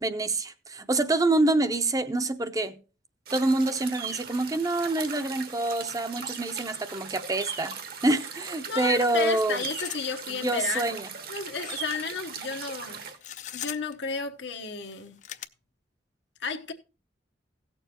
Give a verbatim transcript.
Venecia. O sea, todo el mundo me dice, no sé por qué, todo el mundo siempre me dice como que no, no es la gran cosa. Muchos me dicen hasta como que apesta. No, pero apesta. Y eso que yo fui en yo verano. Sueño. O sea, al menos yo no, yo no creo que... Ay, que...